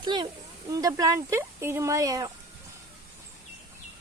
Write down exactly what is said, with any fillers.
இந்த பிளான்ட்டு இது மாதிரி ஆயிடும்.